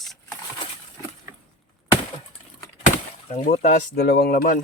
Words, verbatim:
Isang butas, dalawang laman.